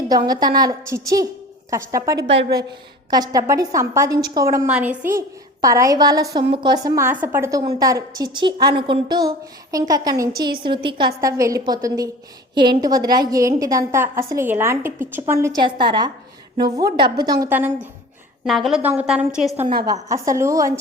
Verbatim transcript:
దొంగతనాలు చిచ్చి కష్టపడి కష్టపడి సంపాదించుకోవడం మానేసి పరాయి వాళ్ళ సొమ్ము కోసం ఆశపడుతూ ఉంటారు చిచ్చి అనుకుంటూ ఇంకక్కడి నుంచి శృతి కాస్త వెళ్ళిపోతుంది. ఏంటి వదిరా ఏంటిదంతా, అసలు ఎలాంటి పిచ్చి పనులు చేస్తారా, నువ్వు డబ్బు దొంగతనం నగలు దొంగతనం చేస్తున్నావా అసలు అని